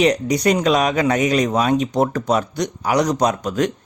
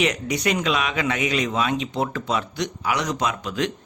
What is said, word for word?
டிசைன்களாக நகைகளை வாங்கி போட்டு பார்த்து அழகு பார்ப்பது